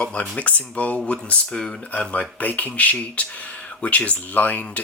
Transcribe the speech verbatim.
Got my mixing bowl, wooden spoon, and my baking sheet, which is lined